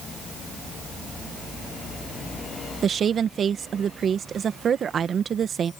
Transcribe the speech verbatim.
The shaven face of the priest is a further item to the same.